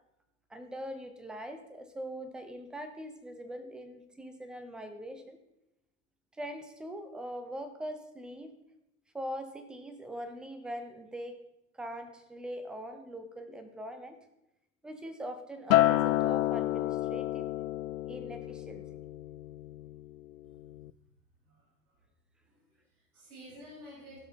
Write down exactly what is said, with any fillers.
underutilized, so the impact is visible in seasonal migration trends too. Uh, workers leave for cities only when they can't rely on local employment, which is often a result of administrative inefficiency. Seasonal migration